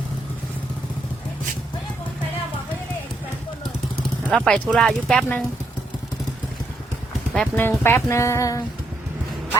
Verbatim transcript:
เราไปธุระอยู่แป๊บหนึ่งแป๊บหนึ่งแป๊บหนึ่งไป